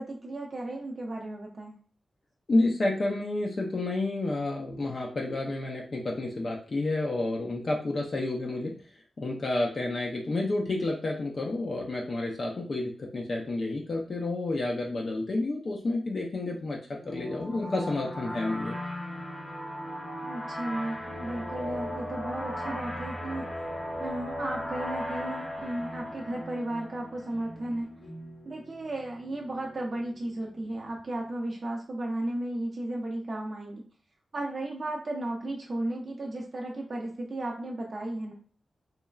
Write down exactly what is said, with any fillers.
प्रतिक्रिया क्या रही उनके बारे में बताएँ? जी, सहकर्मी से तो नहीं अ, वहाँ परिवार में मैंने अपनी पत्नी से बात की है और उनका पूरा सहयोग है मुझे। उनका कहना है कि तुम्हें जो ठीक लगता है तुम करो और मैं तुम्हारे साथ हूँ, कोई दिक्कत नहीं, चाहे तुम यही करते रहो या अगर बदलते भी हो तो उसमें भी देखेंगे तुम अच्छा कर ले जाओगे, उनका समर्थन है मुझे। जी, बिल्कुल, ये तो बहुत अच्छी बात है कि अ, आप कहीं न कहीं उम, आपके घर परिवार का आपको समर्थन है। देखिए, ये बहुत बड़ी चीज़ होती है, आपके आत्मविश्वास को बढ़ाने में ये चीज़ें बड़ी काम आएँगी। और रही बात नौकरी छोड़ने की, तो जिस तरह की परिस्थिति आपने बताई है ना,